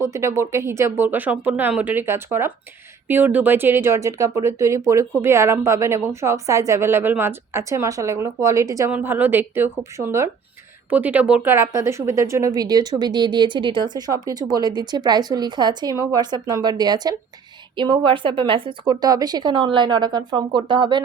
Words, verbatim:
প্রতিটা বোরকা হিজাব বোরকা সম্পূর্ণ এমব্রয়ডারি কাজ করা, পিওর দুবাই চেরি জর্জেট কাপড়ের তৈরি, পরে খুবই আরাম পাবেন এবং সব সাইজ অ্যাভেলেবেল আছে মাশাআল্লাহ। এগুলো কোয়ালিটি যেমন ভালো, দেখতেও খুব সুন্দর। প্রতিটা বোরকার আপনাদের সুবিধার জন্য ভিডিও ছবি দিয়ে দিয়েছি, ডিটেলসে সব কিছু বলে দিচ্ছি, প্রাইসও লেখা আছে, ইমো হোয়াটসঅ্যাপ নাম্বার দেওয়া আছে। ইমো হোয়াটসঅ্যাপে মেসেজ করতে হবে, সেখানে অনলাইন অর্ডার কনফার্ম করতে হবে।